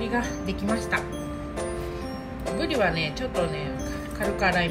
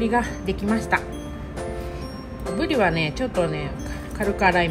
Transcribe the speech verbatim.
ができました。ぶりはねちょっとね軽く洗い